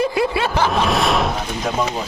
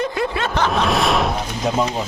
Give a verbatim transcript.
Naramdaman ko,